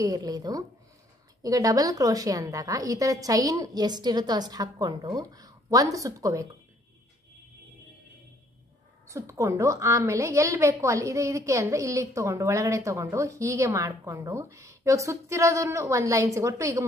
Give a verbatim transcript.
ಇರಲಿದು. ಈಗ double crochet ಅಂದಾಗ ಈ ಥರ ಚೈನ್ ಎಷ್ಟಿರುತ್ತೋ ಅಷ್ಟು ಹಾಕ್ಕೊಂಡು ಒಂದು ಸುತ್ಕೋಬೇಕು. ಸುತ್ಕೊಂಡು ಆಮೇಲೆ ಎಲ್ಲಿ ಬೇಕೋ ಅಲ್ಲಿ ಇದು ಇದಕ್ಕೆ ಅಂದರೆ ಇಲ್ಲಿಗೆ ತೊಗೊಂಡು ಒಳಗಡೆ ತೊಗೊಂಡು ಹೀಗೆ ಮಾಡಿಕೊಂಡು ಇವಾಗ ಸುತ್ತಿರೋದನ್ನು ಒಂದು ಲೈನ್ ಸಿಗ ಒಟ್ಟು ಈಗ